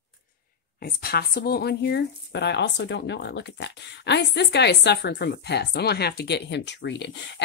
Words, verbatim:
It's possible on here, but I also don't know. Look at that. I, this guy is suffering from a pest. I'm going to have to get him treated.